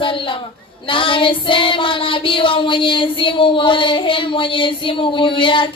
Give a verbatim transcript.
wasallam. Na amesema nabii wa Mwenyezi Mungu, rehema Mwenyezi Mungu juu yake,